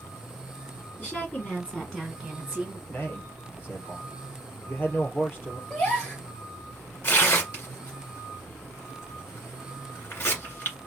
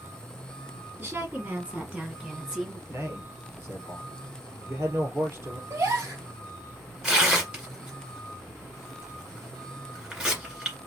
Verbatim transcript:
The Shaggy Man sat down again and seemed... Nay, said Paul. You had no horse to...